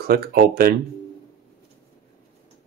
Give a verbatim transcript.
click Open.